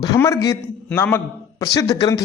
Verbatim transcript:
भ्रमर गीत नामक प्रसिद्ध ग्रंथ